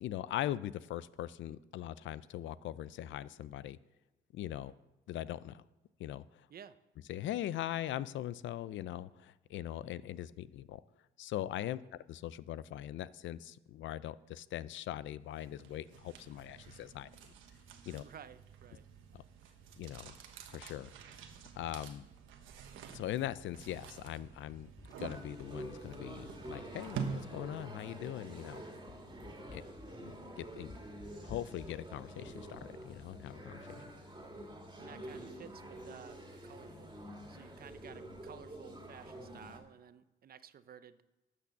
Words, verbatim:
you know, I will be the first person a lot of times to walk over and say hi to somebody, you know, that I don't know, you know, Yeah. we say, hey, hi, I'm so and so, you know, you know, and, and just meet people. So I am kind of the social butterfly in that sense, where I don't just stand shyly by and just wait and hope somebody actually says hi to me, you know, Right, right. uh, you know, for sure. Um, so in that sense, yes, I'm I'm gonna be the one that's gonna be like, hey, what's going on? How you doing? You know, it get it, hopefully get a conversation started, you know, and have a conversation. That kind of fits with uh, the colorful. So you kind of got a colorful fashion style and then an extroverted